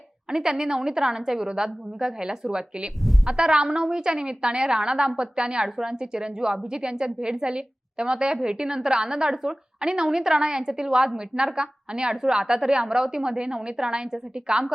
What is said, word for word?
आणि त्यांनी नवनीत राणांच्या विरोधात भूमिका घ्यायला सुरुवात केली। आता रामनवमीच्या निमित्ताने राणा दाम्पत्य आणि अडसुळांचे चिरंजीव अभिजित यांच्यात भेट झाली। तेव्हा त्या भेटीनंतर आनंद अडसूळ आणि नवनीत राणा यांच्यातील वाद मिटणार का आणि अडसूळ आता तरी अमरावतीमध्ये नवनीत राणा यांच्यासाठी काम